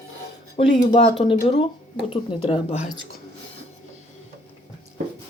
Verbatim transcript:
Олію багато не беру, бо тут не треба багатько.